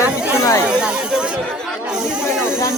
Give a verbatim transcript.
নাই